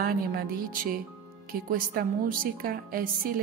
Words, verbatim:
L'anima dice che questa musica è silenziosa.